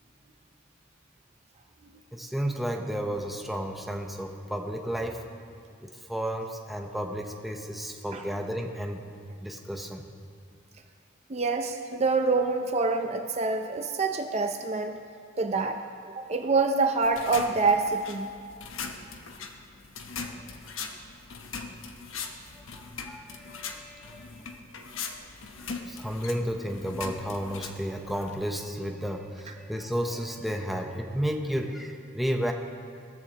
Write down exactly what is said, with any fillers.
It seems like there was a strong sense of public life with forums and public spaces for gathering and discussion. Yes, the Roman Forum itself is such a testament to that. It was the heart of their city. It's humbling to think about how much they accomplished with the resources they had. It makes you reevaluate